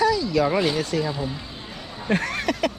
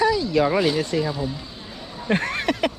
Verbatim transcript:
หยอกแล้วเหรียญจะซื้อครับผม